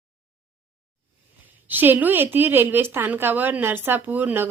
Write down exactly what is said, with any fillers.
शेलू येथील रेल्वे स्थानकावर नरसापूर नगर